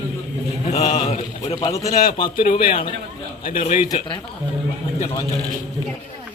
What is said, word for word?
ഒരു പഴത്തിന് പത്ത് രൂപയാണ് അതിൻ്റെ റേറ്റ്. അഞ്ചെണ്ണം അഞ്ചെണ്ണം